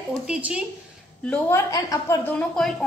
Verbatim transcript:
OTG lower and upper दोनों coil